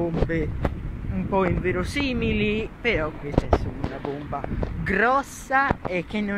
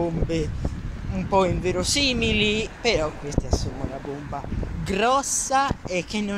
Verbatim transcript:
bombe un po' inverosimili, però questa è insomma una bomba grossa e che non